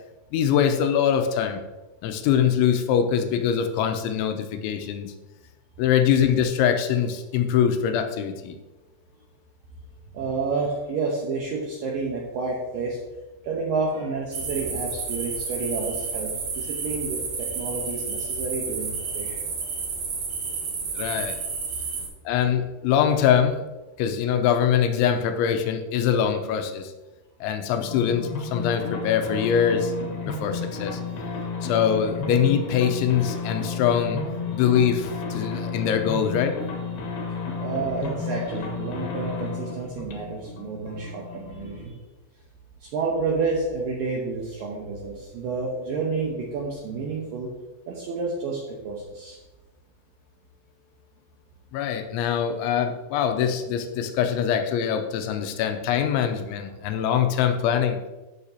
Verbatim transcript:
These waste a lot of time. Now, students lose focus because of constant notifications. The reducing distractions improves productivity. Uh, yes, they should study in a quiet place. Turning off unnecessary apps during study hours helps. Discipline with technology is necessary during preparation. Right. And long term, because you know government exam preparation is a long process, and some students sometimes prepare for years before success. So they need patience and strong belief to, in their goals, right? Uh, exactly. Long-term consistency matters more than short-term energy. Small progress every day builds strong results. The journey becomes meaningful when students trust the process. Right now, uh, wow, this this discussion has actually helped us understand time management and long term planning.